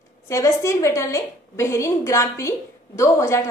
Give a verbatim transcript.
Sebastian Vettel ने Bahrain ग्रां pre दो हजार